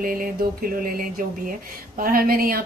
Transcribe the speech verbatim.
ले लें, दो किलो ले लें, जो भी है। बहरहाल मैंने यहाँ